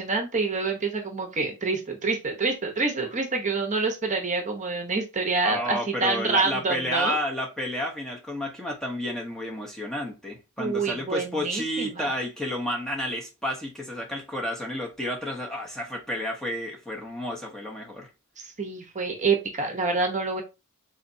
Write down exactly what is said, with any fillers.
y luego empieza como que triste, triste, triste, triste, triste, que uno no lo esperaría como de una historia No, así tan pero la, la random, ¿no? pelea, la pelea final con Máquina también es muy emocionante. Cuando Uy, sale pues Pochita buenísima. y que lo mandan al espacio y que se saca el corazón y lo tira atrás. Ah, esa fue pelea fue, fue hermosa, fue lo mejor. Sí, fue épica, la verdad no lo voy.